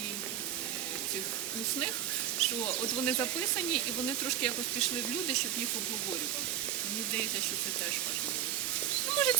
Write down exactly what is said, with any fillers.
цих усних, що от вони записані і вони трошки якось пішли в люди, щоб їх обговорювали. Мені здається, що це теж важливо. Ну, може,